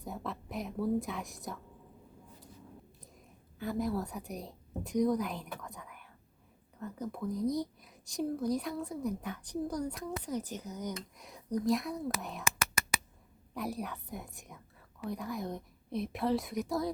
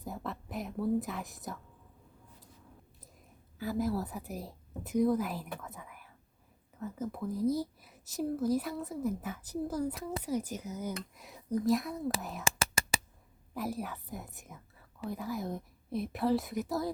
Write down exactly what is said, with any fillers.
마페 뭔지 아시죠? 암행어사들이 들고 다니는 거잖아요. 그만큼 본인이 신분이 상승된다. 신분 상승을 지금 의미하는 거예요. 난리 났어요 지금. 거기다가 여기, 여기 별 두 개 떠